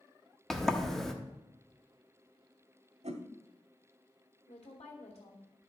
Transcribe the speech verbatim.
Little by little,